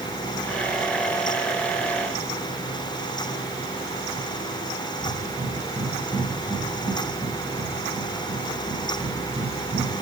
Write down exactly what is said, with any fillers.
(no speech)